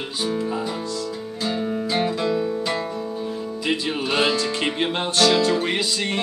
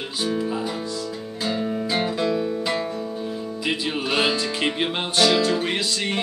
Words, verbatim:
Pass. Did you learn to keep your mouth shut or were you seen?